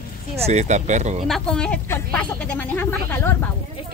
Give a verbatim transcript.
Sí, sí, está perro. Y más con ese paso que te manejas más calor, babo.